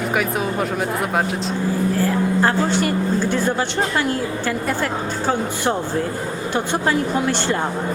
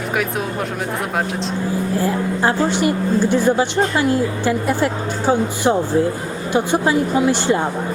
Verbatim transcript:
W końcu możemy to zobaczyć. A właśnie, gdy zobaczyła Pani ten efekt końcowy, to co Pani pomyślała?